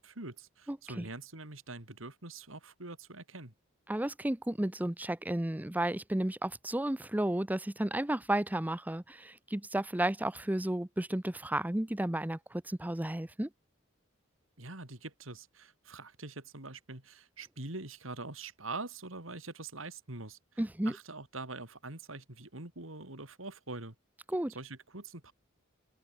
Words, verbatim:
fühlst. So Okay. lernst du nämlich dein Bedürfnis auch früher zu erkennen. Aber das klingt gut mit so 'nem Check-in, weil ich bin nämlich oft so im Flow, dass ich dann einfach weitermache. Gibt's da vielleicht auch für so bestimmte Fragen, die dann bei einer kurzen Pause helfen? Ja, die gibt es. Frag dich jetzt zum Beispiel, spiele ich gerade aus Spaß oder weil ich etwas leisten muss? Mhm, Achte auch dabei auf Anzeichen wie Unruhe oder Vorfreude. gut. Solche kurzen